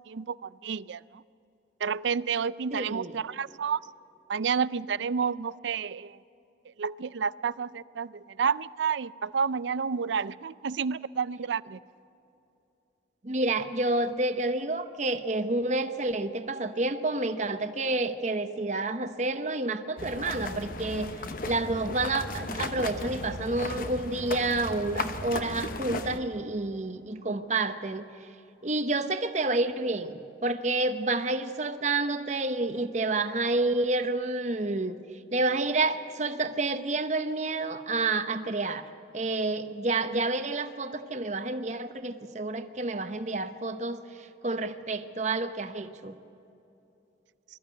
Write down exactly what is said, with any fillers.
tiempo con ella, ¿no? De repente hoy pintaremos sí. terrazos, mañana pintaremos, no sé, eh, las, las tazas estas de cerámica y pasado mañana un mural, siempre que están de grande. Mira, yo te yo digo que es un excelente pasatiempo, me encanta que, que decidas hacerlo y más con tu hermana, porque las dos van a aprovechan y pasan un, un día o unas horas juntas y, y, y comparten. Y yo sé que te va a ir bien, porque vas a ir soltándote y, y te vas a ir, mmm, le vas a ir a solta, perdiendo el miedo a, a crear. Eh, ya, ya veré las fotos que me vas a enviar porque estoy segura que me vas a enviar fotos con respecto a lo que has hecho.